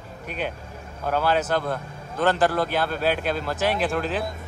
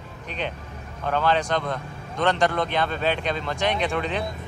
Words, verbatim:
ठीक है। और हमारे सब धुरंधर लोग यहाँ पे बैठ के अभी मचाएंगे थोड़ी देर।